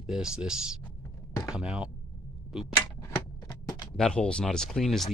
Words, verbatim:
this, this will come out. Boop. That hole's not as clean as the